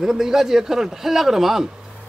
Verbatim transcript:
근데 이 가지 역할을 하려고 그러면